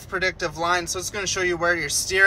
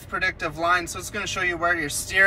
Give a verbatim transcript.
predictive line, so it's going to show you where you're steering.